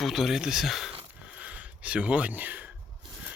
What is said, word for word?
повторитися сьогодні.